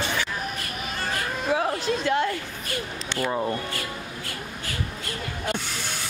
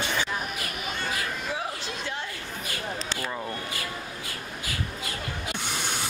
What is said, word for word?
Bro, she does. Bro.